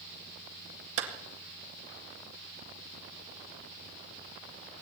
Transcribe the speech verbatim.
(no speech)